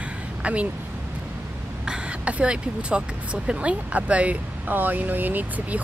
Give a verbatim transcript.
I mean, I feel like people talk flippantly about, oh, you know, you need to be